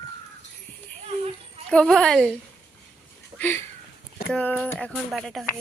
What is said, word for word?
কপাল। তো এখন বারোটা হয়ে